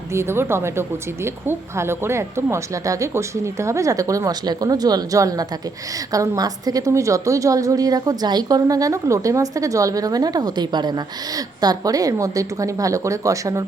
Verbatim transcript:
দিয়ে দেবো টমেটো কুচি দিয়ে খুব ভালো করে একদম মশলাটা আগে কষিয়ে নিতে হবে, যাতে করে মশলায় কোনো জল জল না থাকে। কারণ মাছ থেকে তুমি যতই জল ঝরিয়ে রাখো, যাই করো না কেন, লোটে মাছ থেকে জল বেরোবে না, এটা হতেই পারে না। তারপরে এর মধ্যে একটুখানি ভালো করে কষানোর